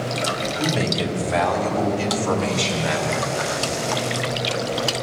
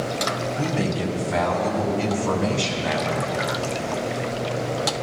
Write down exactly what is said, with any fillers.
We may get valuable information that way.